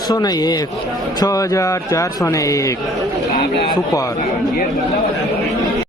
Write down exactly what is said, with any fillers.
છસો ને એક, છ હજાર ચારસો ને એક, સુપર.